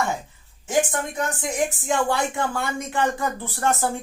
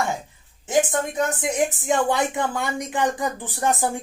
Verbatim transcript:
है। एक समीकरण से x या y का मान निकालकर दूसरा समीकरण